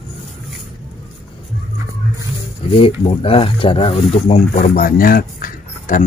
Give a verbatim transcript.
Jadi mudah cara untuk memperbanyak